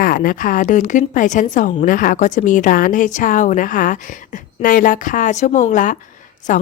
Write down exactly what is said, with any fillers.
นะคะเดินขึ้นไปชั้นสองนะคะก็จะมีร้านให้เช่านะคะในราคาชั่วโมงละ